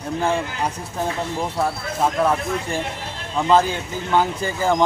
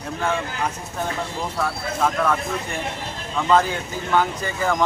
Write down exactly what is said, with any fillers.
એમના આશીષ તને પણ બહુ સાદર આપ્યું છે. અમારી એટલી જ માંગ છે કે